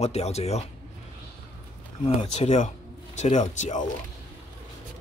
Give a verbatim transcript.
我调一下哦，啊，切了切了嚼哦。